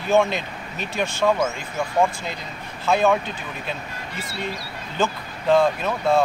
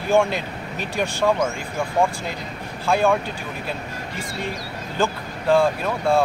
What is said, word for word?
beyond it, meteor shower. If you are fortunate in high altitude, you can easily look the, you know, the